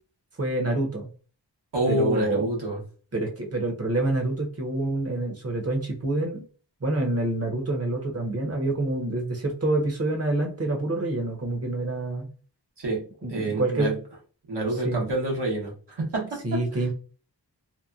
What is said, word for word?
fue Naruto. Oh, Pero, Naruto. pero es que, pero el problema de Naruto es que hubo un, en el- sobre todo en Shippuden, bueno, en el Naruto, en el otro también, había como desde cierto episodio en adelante era puro relleno, como que no era Sí, eh, cualquier, Na- Naruto el sí, campeón del relleno. sí, que